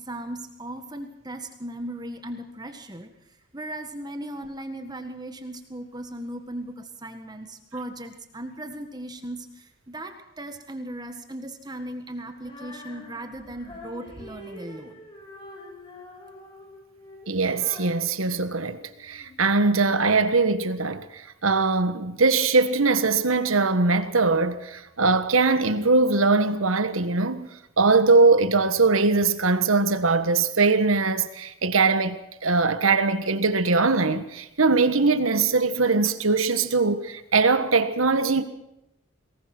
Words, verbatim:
Exams often test memory under pressure, whereas many online evaluations focus on open book assignments, projects, and presentations that test understanding and application rather than rote learning alone. Yes, yes, you're so correct. And uh, I agree with you that um, this shift in assessment uh, method uh, can improve learning quality, you know, although it also raises concerns about this fairness, academic, uh, academic integrity online, you know, making it necessary for institutions to adopt technology